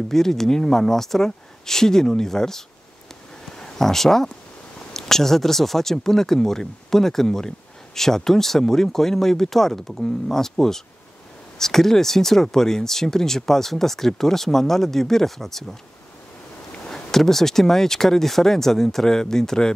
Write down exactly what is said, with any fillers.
iubirii din inima noastră și din univers. Așa? Și asta trebuie să o facem până când murim. Până când murim. Și atunci să murim cu o inimă iubitoare, după cum am spus. Scrierile Sfinților Părinți și în principal Sfânta Scriptură sunt manuale de iubire, fraților. Trebuie să știm aici care e diferența dintre, dintre